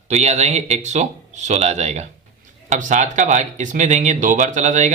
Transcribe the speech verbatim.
तो ये आ जाएंगे एक सौ सोलह आ जाएगा। अब सात का भाग इसमें देंगे दो बार चला जाएगा